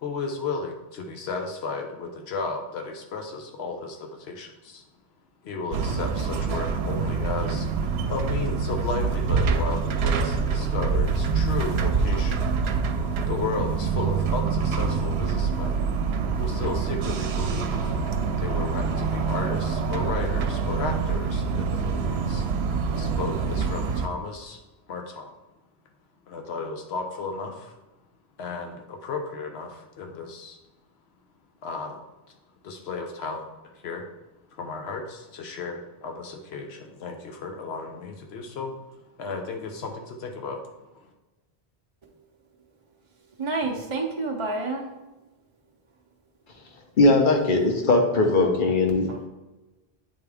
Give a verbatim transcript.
Who is willing to be satisfied with a job that expresses all his limitations? He will accept such work only as a means of livelihood while he waits to discover his true vocation. The world is full of unsuccessful businessmen who still secretly believe they were meant to be artists or writers or actors in the movies. This quote is from Thomas Merton, and I thought it was thoughtful enough and appropriate enough in this uh, display of talent here from our hearts to share on this occasion. Thank you for allowing me to do so, and I think it's something to think about. Nice, thank you, Abaya. Yeah, I like it. It's thought-provoking, and